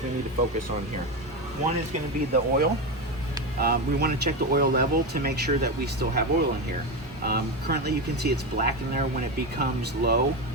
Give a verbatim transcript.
we need to focus on here. One is going to be the oil. Um, we want to check the oil level to make sure that we still have oil in here. Um, currently you can see it's black in there. When it becomes low,